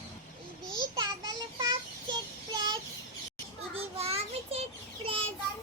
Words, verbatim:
ఇది తమలపాకు చెట్టు ఫ్రెండ్స్. ఇది వామ చెట్టు ఫ్రెండ్స్.